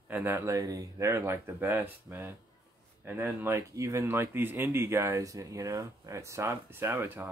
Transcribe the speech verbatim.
and that lady, they're like the best, man. And then like even like these indie guys, you know, at Sab Sabotage.